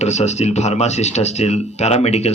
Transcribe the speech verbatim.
doctors असतील, pharmacist असतील, paramedical